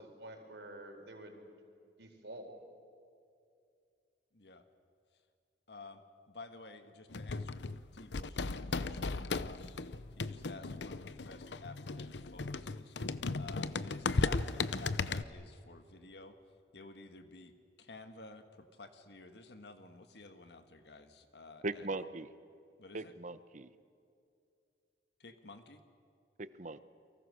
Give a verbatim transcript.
to the point where they would default. Yeah. Um, by the way, just to answer T V question, he just asked what the best after-dinner photos is. Uh, it is for video. It would either be Canva, Perplexity, or there's another one. What's the other one out there, guys? Uh, PicMonkey. What is it? PicMonkey. PicMonkey? PicMonkey.